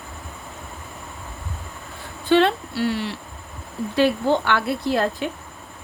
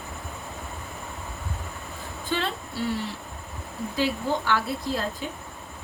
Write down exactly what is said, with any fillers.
চলুন দেখবো আগে কি আছে।